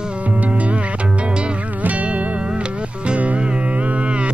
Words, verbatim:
(no speech)